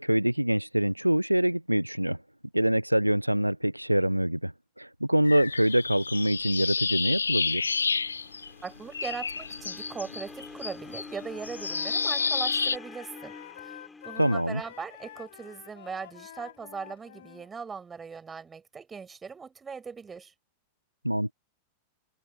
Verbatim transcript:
Köydeki gençlerin çoğu şehre gitmeyi düşünüyor. Geleneksel yöntemler pek işe yaramıyor gibi. Bu konuda köyde kalkınma için yaratıcı ne yapılabilir? Farklılık yaratmak için bir kooperatif kurabilir ya da yerel ürünleri markalaştırabilirsin. Bununla Tamam. beraber ekoturizm veya dijital pazarlama gibi yeni alanlara yönelmek de gençleri motive edebilir. Mantıklı.